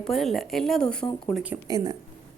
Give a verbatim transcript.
പോലെയല്ല എല്ലാ ദിവസവും കുളിക്കും എന്ന്.